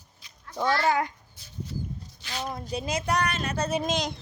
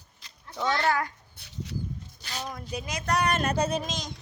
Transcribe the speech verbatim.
Tora. Oh, Janeta, nata din eh.